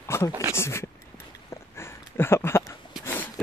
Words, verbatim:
집에. 봐봐.